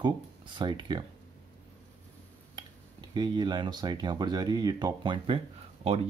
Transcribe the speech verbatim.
को साइट किया। ठीक है, ये लाइन ऑफ साइट यहाँ पर जा रही है, ये टॉप पॉइंट पे, और